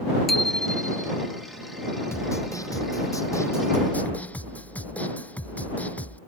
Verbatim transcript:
(no speech)